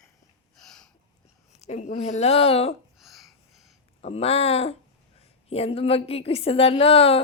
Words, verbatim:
Hello মা হিয়ান তোমাকে কি কইছে জানো?